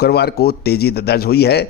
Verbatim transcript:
शुक्रवार को तेजी दर्ज हुई है।